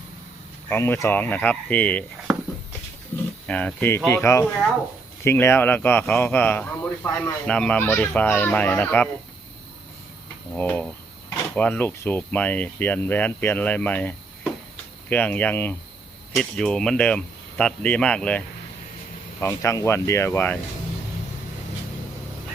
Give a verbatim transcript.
ของมือสองนะครับที่ที่ที่เขาทิ้งแล้วแล้วก็เขาก็นำมาโมดิฟายใหม่นะครับโอ้วันลูกสูบใหม่เปลี่ยนแหวนเปลี่ยนอะไรใหม่เครื่องยังติดอยู่เหมือนเดิมตัดดีมากเลยของช่างอ้วน ดี ไอ วาย